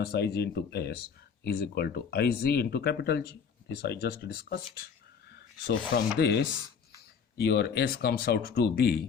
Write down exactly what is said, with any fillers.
Ig into S is equal to Ig into capital G. This I just discussed. So from this your S comes out to be